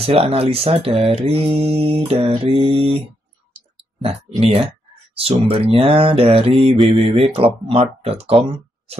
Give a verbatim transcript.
hasil analisa dari dari nah ini ya, sumbernya dari w w w klopmart dot com